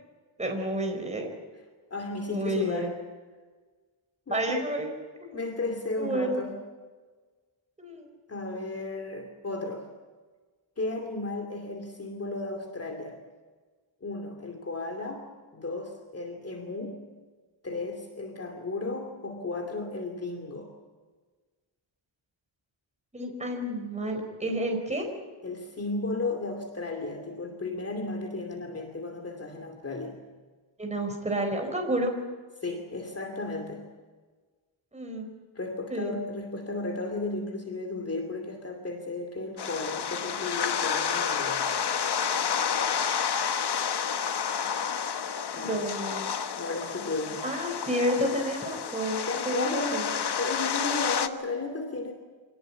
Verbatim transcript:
Muy bien, Ay, me hiciste muy bien. sudar. Ahí voy. Me estresé un rato. Muy- A ver, otro. ¿Qué animal es el símbolo de Australia? Uno, el koala. Dos, el emú. Tres, el canguro. O cuatro, el dingo. El animal, ¿es el qué? El símbolo de Australia, tipo el primer animal que te viene a la mente cuando pensás en Australia. En Australia, un canguro. Sí, exactamente. Mm, Respuesta, sí. respuesta correcta, o sea que yo inclusive dudé porque hasta pensé que el koala, después que escribí el koala canguro. A ver, Sí. ahora es tu turno. Ah, cierto, tenés razón, ya te Claro, razón. pero el símbolo de Australia pues tiene